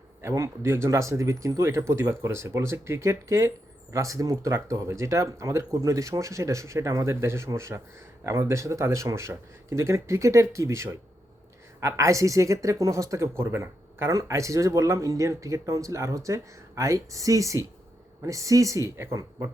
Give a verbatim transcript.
এবং দু একজন রাজনীতিবিদ কিন্তু এটা প্রতিবাদ করেছে, বলেছে ক্রিকেটকে রাজনীতি মুক্ত রাখতে হবে, যেটা আমাদের কূটনৈতিক সমস্যা সেটা সেটা আমাদের দেশের সমস্যা, আমাদের দেশের সাথে তাদের সমস্যা, কিন্তু এখানে ক্রিকেটের কী বিষয়। আর আইসিসি এক্ষেত্রে কোনো হস্তক্ষেপ করবে না, কারণ আইসিসি যে বললাম ইন্ডিয়ান ক্রিকেট কাউন্সিল আর হচ্ছে আইসিসি মানে সিসি এখন